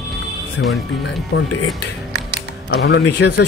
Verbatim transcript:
Seventy nine point eight. अब हम लोग नीचे से